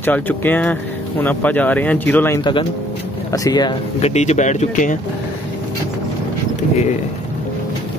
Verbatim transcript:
चल चुके हैं हुण आपां जा रहे हैं जीरो लाइन तक। असीं गड्डी च बैठ चुके हैं ते